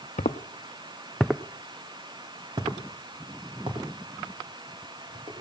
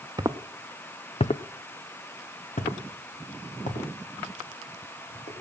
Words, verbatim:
(no speech)